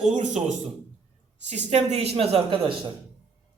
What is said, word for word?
olursa olsun sistem değişmez arkadaşlar.